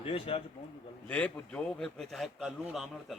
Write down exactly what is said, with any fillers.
ਲੈ ਸ਼ਹਿਰ ਚ ਪਹੁੰਚ ਗੱਲ ਲੈ ਪੁੱਜੋ ਫਿਰ ਫਿਰ ਚਾਹੇ ਕੱਲ ਨੂੰ ਆਰਾਮ ਨਾਲ ਚੱਲ